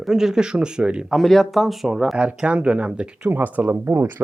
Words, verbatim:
Öncelikle şunu söyleyeyim. Ameliyattan sonra erken dönemdeki tüm hastaların burun uçları